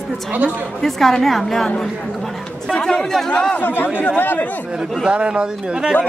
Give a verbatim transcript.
छैन, त्यस कारणले हामीले आन्दोलन बनाएको छ।